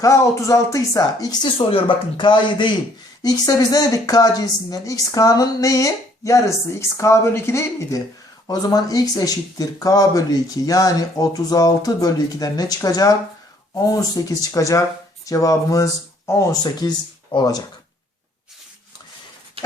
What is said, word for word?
K otuz altı ise x'i soruyor. Bakın K'yı değil. X'e biz ne dedik K cinsinden? X K'nın neyi? Yarısı. X K bölü iki değil miydi? O zaman X eşittir K bölü iki. Yani otuz altı bölü iki'den ne çıkacak? on sekiz çıkacak. Cevabımız on sekiz olacak.